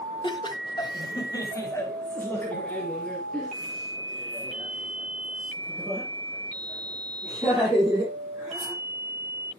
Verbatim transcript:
Just looking around, wondering. Yeah. What? Yeah.